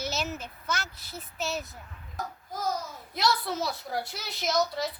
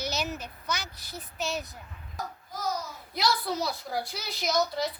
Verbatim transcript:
Len de fac și stejar. Eu sunt Moș Crăciun și eu trăiesc